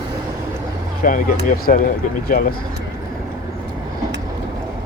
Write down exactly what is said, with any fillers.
Trying to get me upset and get me jealous.